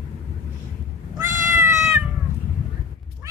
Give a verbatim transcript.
(no speech)